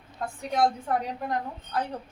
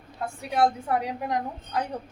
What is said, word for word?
ਸਤਿ ਸ਼੍ਰੀ ਅਕਾਲ ਜੀ ਸਾਰਿਆਂ ਭੈਣਾਂ ਨੂੰ। I hope